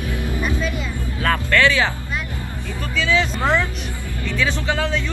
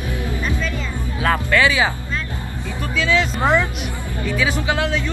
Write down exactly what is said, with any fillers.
La feria. La feria. Vale. ¿Y tú tienes merch? ¿Y tienes un canal de YouTube?